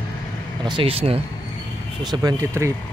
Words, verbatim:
alas sais na. So seventy-three